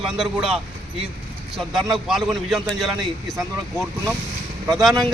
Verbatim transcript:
అందరూ కూడా ఈ ధర్నాకు పాల్గొని విజయవంతం చేయాలని ఈ సందర్భంగా కోరుతున్నాం. ప్రధానంగా